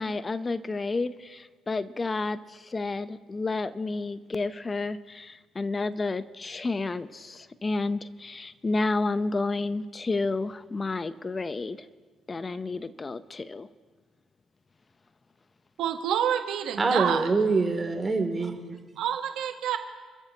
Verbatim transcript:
my other grade, but God said, let me give her another chance. And now I'm going to my grade that I need to go to. Well, glory be to God. Hallelujah. Amen. Oh, look at God.